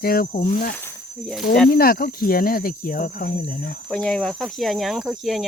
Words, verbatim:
เจอผมละโอ้นี่น่าเขาเขียเนี่ยแต่เขียวเขานี่แหละเนาะปัญญาว่าเขาเขียยังเขาเขีย